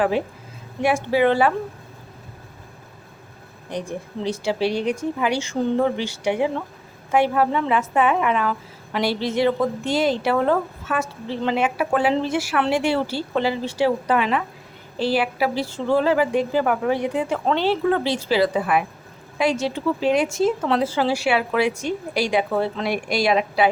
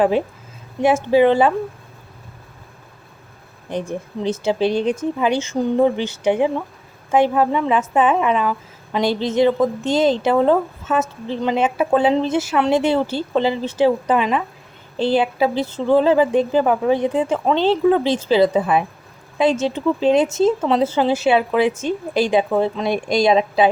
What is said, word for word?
হবে জাস্ট বেরোলাম, এই যে ব্রিজটা পেরিয়ে গেছি। ভারী সুন্দর ব্রিজটা জানো, তাই ভাবলাম রাস্তায় আর মানে এই ব্রিজের ওপর দিয়ে, এইটা হলো ফার্স্ট ব্রিজ, মানে একটা কল্যাণ ব্রিজের সামনে দিয়ে উঠি, কল্যাণ ব্রিজটায় উঠতে হয় না, এই একটা ব্রিজ শুরু হলো। এবার দেখবে বাপের বাড়ি যেতে যেতে অনেকগুলো ব্রিজ পেরোতে হয়, তাই যেটুকু পেরেছি তোমাদের সঙ্গে শেয়ার করেছি। এই দেখো মানে এই আর একটা